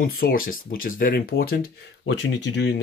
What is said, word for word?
sources, which is very important. What you need to do in